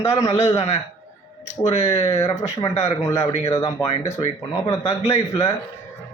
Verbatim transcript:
இருந்தாலும் நல்லது தானே, ஒரு ரெஃப்ரெஷ்மெண்ட்டாக இருக்கும்ல அப்படிங்கிறது தான் பாயிண்ட்டு. ஸோ வெயிட் பண்ணுவோம். அப்புறம் தக் லைஃப்பில்